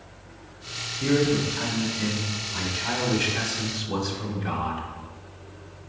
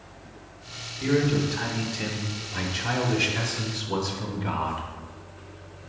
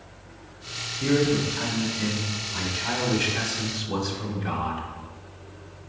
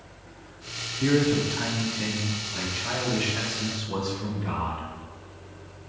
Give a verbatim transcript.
Spirit of Paddington, my childish essence was from God.